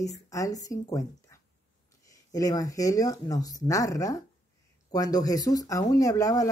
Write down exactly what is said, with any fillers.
al cincuenta. El Evangelio nos narra cuando Jesús aún le hablaba a la